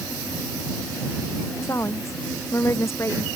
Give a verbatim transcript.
Drawings. Remembered Miss Brayton.